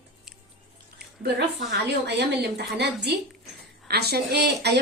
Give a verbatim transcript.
بنرفه عليهم ايام الامتحانات دي. عشان ايه؟ ايام